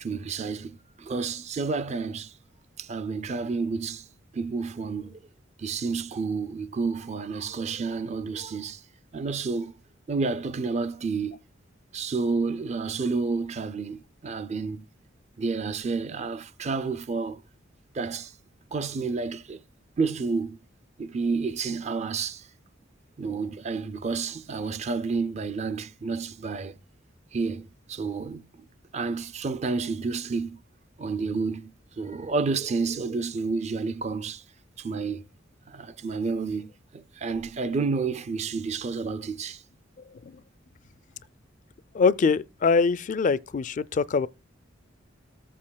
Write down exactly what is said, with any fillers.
to be precise, because several times I've been traveling with people from the same school. We go for an excursion, all those things. And also, when we are talking about the so uh, solo traveling, I've been there as well. I've traveled for that cost me like eh, close to maybe eighteen hours. No, I because I was traveling by land, not by air. So, and sometimes you do sleep on the road. So all those things, all those memories usually comes to my uh, to my memory, and I don't know if we should discuss about it. Okay, I feel like we should talk about